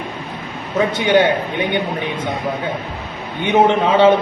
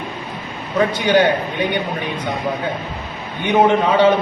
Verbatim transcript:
புரட்சிகர இளைஞர் முன்னணியின் சார்பாக ஈரோடு நாடாளுமன்ற